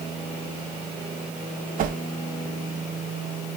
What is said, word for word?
(no speech)